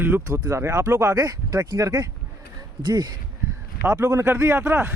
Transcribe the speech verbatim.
लुप्त होते जा रहे हैं। आप लोग आगे ट्रैकिंग करके जी, आप लोगों ने कर दी यात्रा।